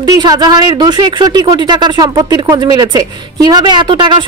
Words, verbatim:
শাহজাহানের দুশো একষট্টি কোটি টাকার সম্পত্তির খোঁজ মিলেছে। কিভাবে এত টাকা